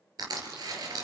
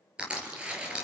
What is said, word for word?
(no speech)